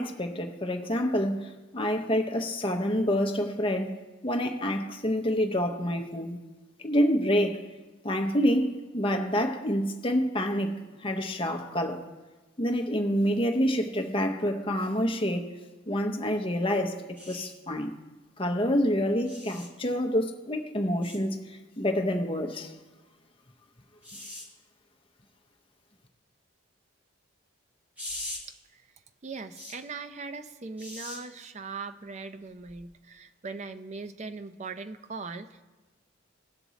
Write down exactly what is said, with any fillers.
Expected. For example, I felt a sudden burst of red when I accidentally dropped my phone. It didn't break, thankfully, but that instant panic had a sharp color. Then it immediately shifted back to a calmer shade once I realized it was fine. Colors really capture those quick emotions better than words. Yes, and I had a similar sharp red moment when I missed an important call